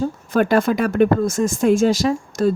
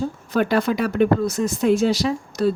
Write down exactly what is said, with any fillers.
ફટાફટ આપણી પ્રોસેસ થઈ જશે. તો